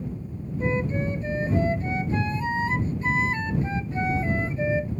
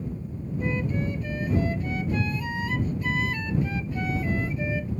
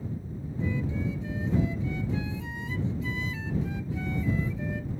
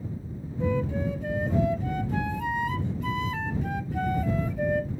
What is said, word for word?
(no speech)